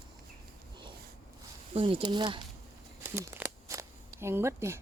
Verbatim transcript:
เบิ่งนี่จนว่าแห้งเบิดเนี่ย